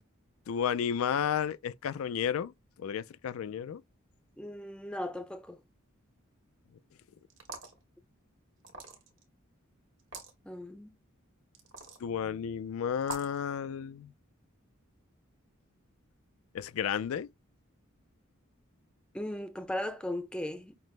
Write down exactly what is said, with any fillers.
¿Tu animal es carroñero? ¿Podría ser carroñero? Mm, No, tampoco. Um, ¿Tu animal es grande? mm, ¿comparado con qué?